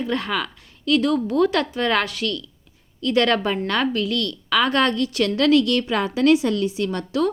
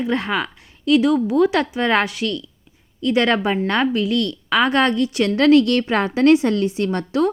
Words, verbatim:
ಗ್ರಹ. ಇದು ಭೂತತ್ವ ರಾಶಿ. ಇದರ ಬಣ್ಣ ಬಿಳಿ. ಹಾಗಾಗಿ ಚಂದ್ರನಿಗೆ ಪ್ರಾರ್ಥನೆ ಸಲ್ಲಿಸಿ ಮತ್ತು